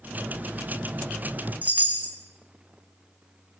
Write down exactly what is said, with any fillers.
(no speech)